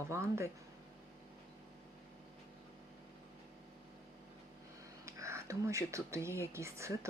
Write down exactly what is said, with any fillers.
лаванди. Думаю, що тут є якийсь цитр.